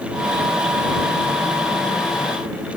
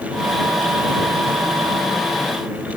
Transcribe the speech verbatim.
(no speech)